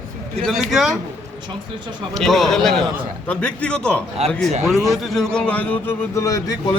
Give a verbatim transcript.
এটা লিখা সংশ্লিষ্ট সবার ব্যক্তিগত নাকি বৈরগতি বিশ্ববিদ্যালয়